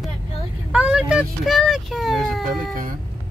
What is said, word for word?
That pelican. Oh, look, that pelican. There's a pelican.